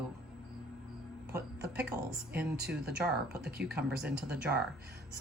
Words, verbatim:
put the pickles into the jar, put the cucumbers into the jar.